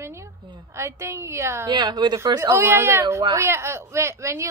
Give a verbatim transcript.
Menu? Yeah. I think yeah. Yeah, with the first. Oh yeah, yeah. Like, wow. Oh yeah. Uh, when when you